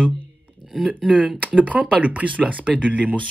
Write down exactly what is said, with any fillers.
Ne, ne, ne prends pas le prix sous l'aspect de l'émotion.